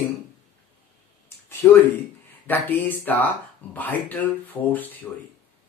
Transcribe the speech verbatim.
theory, that is the vital force theory.